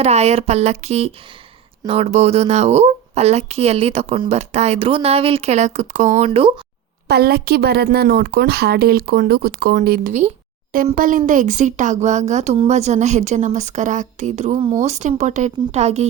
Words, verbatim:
ರಾಯರ್ ಪಲ್ಲಕ್ಕಿ ನೋಡ್ಬೋದು ನಾವು. ಪಲ್ಲಕ್ಕಿಯಲ್ಲಿ ತಗೊಂಡು ಬರ್ತಾಯಿದ್ರು. ನಾವಿಲ್ಲಿ ಕೆಳಗೆ ಕುತ್ಕೊಂಡು ಪಲ್ಲಕ್ಕಿ ಬರೋದನ್ನ ನೋಡ್ಕೊಂಡು ಹಾಡು ಹೇಳ್ಕೊಂಡು ಕುತ್ಕೊಂಡಿದ್ವಿ. ಟೆಂಪಲಿಂದ ಎಕ್ಸಿಟ್ ಆಗುವಾಗ ತುಂಬ ಜನ ಹೆಜ್ಜೆ ನಮಸ್ಕಾರ ಆಗ್ತಿದ್ರು. ಮೋಸ್ಟ್ ಇಂಪಾರ್ಟೆಂಟ್ ಆಗಿ